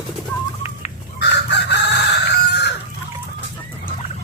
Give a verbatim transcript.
(no speech)